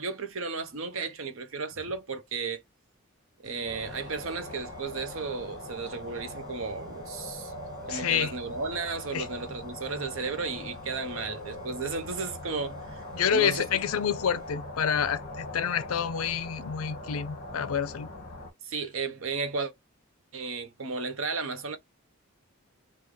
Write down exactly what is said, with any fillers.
Yo prefiero no, nunca he hecho ni prefiero hacerlo porque eh, hay personas que después de eso se desregularizan como, los, como sí. las neuronas o los neurotransmisores del cerebro y, y quedan mal después de eso. Entonces es como... Yo creo que hay que ser muy fuerte para estar en un estado muy, muy clean para poder hacerlo. Sí, eh, en Ecuador, eh, como la entrada al Amazonas